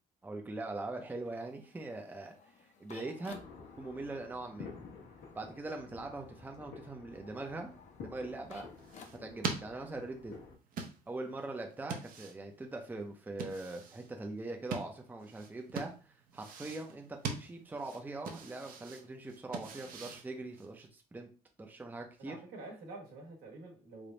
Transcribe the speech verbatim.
أقول لك الألعاب الحلوة يعني بدايتها تكون مملة نوعا ما، بعد كده لما تلعبها وتفهمها وتفهم دماغها دماغ اللعبة هتعجبك. يعني أنا مثلا ريد ديد أول مرة لعبتها كانت يعني تبدأ في في في حتة ثلجية كده وعاصفة ومش عارف إيه بتاع، حرفيا أنت بتمشي بسرعة بطيئة، اللعبة بتخليك بتمشي بسرعة بطيئة، متقدرش تجري، متقدرش تسبرنت، متقدرش تعمل حاجات انا كتير. على فكره عرفت لعبه شبهها تقريبا، لو